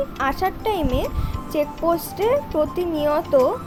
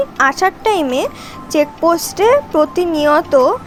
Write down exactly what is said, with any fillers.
আসার টাইমে চেকপোস্টে প্রতিনিয়ত